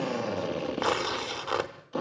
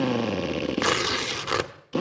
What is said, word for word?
(no speech)